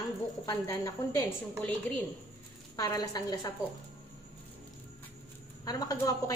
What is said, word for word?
ang buko pandan na condense, yung kulay green. Para lasang-lasa po. Para makagawa po kayo